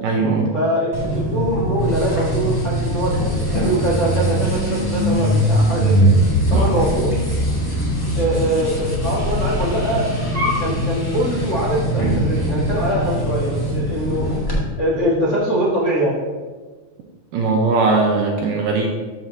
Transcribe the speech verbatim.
ايوه. فالدبلوم هو اللي راجع يقول حاسس ان هو كذا كذا كذا كذا كذا حاجه طبعا موجود معرفش انا عارف ولا لا. كان كان كل وعدد هنتكلم عليها كمان شويه انه التسلسل غير طبيعي يعني. الموضوع كان غريب.